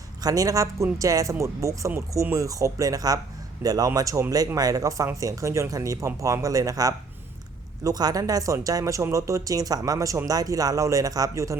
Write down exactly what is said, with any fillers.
คันนี้นะครับกุญแจสมุดบุ๊กสมุดคู่มือครบเลยนะครับเดี๋ยวเรามาชมเลขไมล์แล้วก็ฟังเสียงเครื่องยนต์คันนี้พร้อมๆกันเลยนะครับลูกค้าท่านใดสนใจมาชมรถตัวจริงสามารถมาชมได้ที่ร้านเราเลยนะครับอยู่ถนน